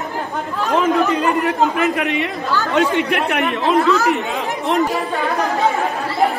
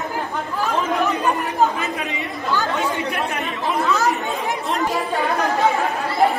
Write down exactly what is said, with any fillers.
on duty ladies complain कर रही है और इसकी इज्जत चाहिए ऑन ड्यूटी ऑन